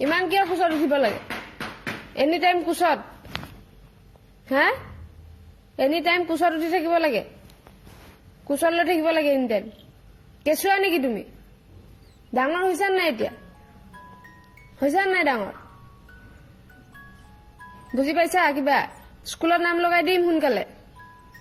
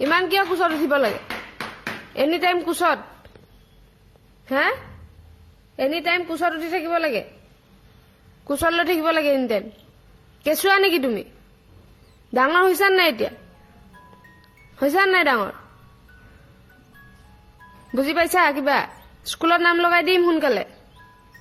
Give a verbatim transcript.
ইমান কিয় কোচত উঠিব লাগে এনি টাইম কোচত হা এনি টাইম কোচত উঠি থাকিব লাগে কোচত লৈ থাকিব লাগে এনি টাইম কেঁচুৱা নেকি তুমি ডাঙৰ হৈছা নাই এতিয়া হৈছা নাই ডাঙৰ বুজি পাইছা কিবা স্কুলত নাম লগাই দিম সোনকালে